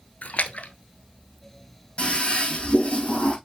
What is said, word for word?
(no speech)